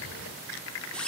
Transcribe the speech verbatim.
(no speech)